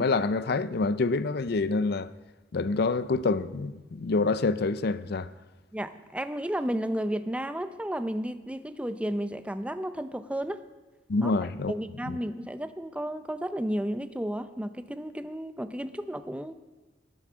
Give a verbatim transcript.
Mấy lần anh có thấy nhưng mà chưa biết nó cái gì nên là định có cuối tuần vô đó xem thử xem sao. Dạ, em nghĩ là mình là người Việt Nam á, chắc là mình đi đi cái chùa chiền mình sẽ cảm giác nó thân thuộc hơn á. Đúng Đó, rồi, tại ở Việt Nam mình cũng sẽ rất có có rất là nhiều những cái chùa á, mà cái kiến kiến mà cái kiến trúc nó cũng